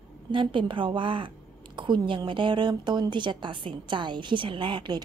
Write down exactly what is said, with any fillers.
นั่นเป็นเพราะว่าคุณยังไม่ได้เริ่มต้นที่จะตัดสินใจที่จะแลกเลย